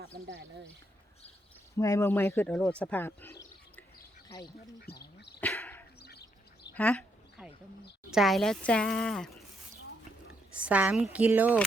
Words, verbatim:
มันได้เลยเมื่อยเมื่อยเมื่อยขึ้นเอาโลดสภาพไข่ก็มีขายฮะไข่ก็มีจ่ายแล้วจ้าสามกิโล